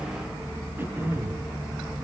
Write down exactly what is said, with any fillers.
(no speech)